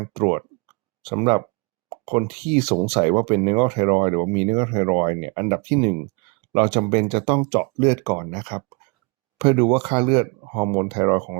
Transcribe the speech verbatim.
ตรวจสำหรับคนที่สงสัยว่าเป็นเนื้องอกไทรอยด์หรือว่ามีเนื้องอกไทรอยด์เนี่ยอันดับที่หนึ่งเราจำเป็นจะต้องเจาะเลือดก่อนนะครับเพื่อดูว่าค่าเลือดฮอร์โมนไทรอยด์ของ